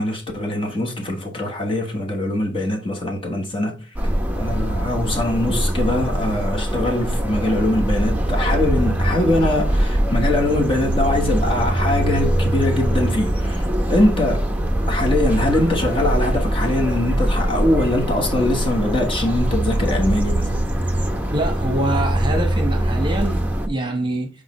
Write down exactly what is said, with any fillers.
نشتغل هنا في مصر في الفترة الحالية في مجال علوم البيانات مثلا كمان سنة آه، أو سنة ونص كده آه، أشتغل في مجال علوم البيانات. حابب إن- حابب أنا مجال علوم البيانات ده وعايز أبقى حاجة كبيرة جدا فيه. أنت حاليا هل أنت شغال على هدفك حاليا إن أنت تحققه، ولا أنت أصلا لسه ما بدأتش إن أنت تذاكر ألماني مثلا؟ لا، هو هدفي إن حاليا يعني